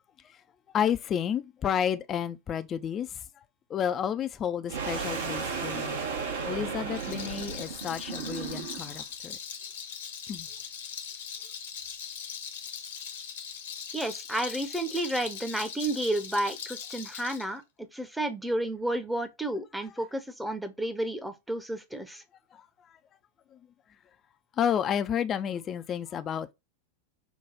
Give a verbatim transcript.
I think Pride and Prejudice will always hold a special place for me. Elizabeth Bennet is such a brilliant character. Yes, I recently read The Nightingale by Kristen Hanna. It's a set during World War two and focuses on the bravery of two sisters. Oh, I've heard amazing things about